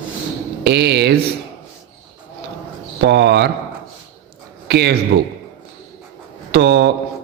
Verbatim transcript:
is for cave book. তো